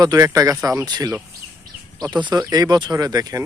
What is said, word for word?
দু একটা গাছ আম ছিল, অথচ এই বছরে দেখেন